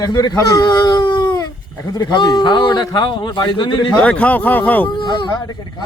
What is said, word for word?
এখন তুই খাবি এখন তুই খাবি খাও ওটা খাও আমার বাড়ির জন্য খাও খাও খাও খা খা এটা খা